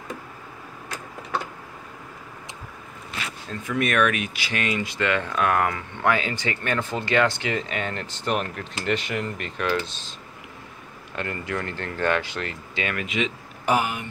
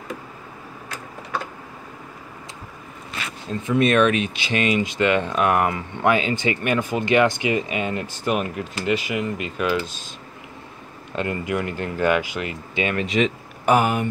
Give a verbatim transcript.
And for me, I already changed the um, my intake manifold gasket, and it's still in good condition because I didn't do anything to actually damage it. Um,